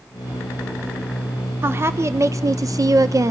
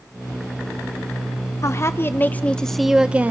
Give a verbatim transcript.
How happy it makes me to see you again.